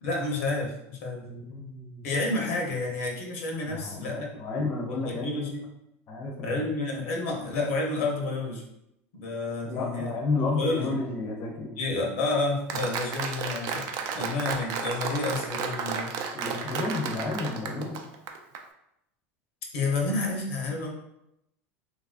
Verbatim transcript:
لا مش عارف مش عارف. هي علم حاجة يعني، أكيد مش علم ما نفس، هو لا لا. ما هو علم، انا بقول لك علم. التكنولوجي. عارف العلم. علم علم لا، وعلم الأرض بيولوجي. ده دي لا، علم الارض بيولوجي. جيولوجي يا زكي. إيه، اه اه لا ده جيولوجي يعني. المانج المانية أصلا علم. الجيولوجي، علم الجيولوجي. يبقى مين عارفها؟